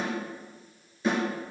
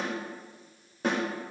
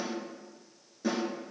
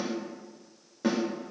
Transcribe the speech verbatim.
(no speech)